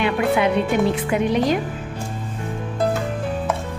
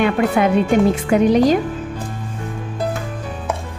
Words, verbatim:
આપણે સારી રીતે મિક્સ કરી લઈએ।